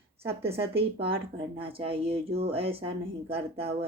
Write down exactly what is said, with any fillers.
सप्तशती पाठ करना चाहिए। जो ऐसा नहीं करता वह